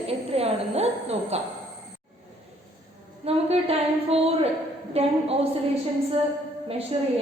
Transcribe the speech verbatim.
എത്രയാണെന്ന് നോക്കാം. നമുക്ക് time for ten oscillations measure ചെയ്യാം.